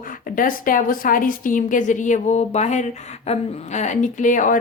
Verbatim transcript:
dust है वो सारी स्टीम के ज़रिए वो बाहर निकले और